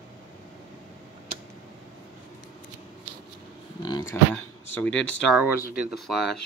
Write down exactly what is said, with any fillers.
Okay, so we did Star Wars, we did The Flash.